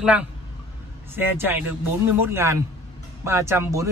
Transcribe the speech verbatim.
năng. Xe chạy được bốn mươi mốt nghìn ba trăm bốn mươi